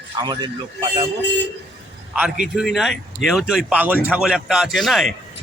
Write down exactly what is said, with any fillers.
আমাদের লোক পাঠাবো। আর কিছুই নয়, যেহেতু ওই পাগল ছাগল একটা আছে না,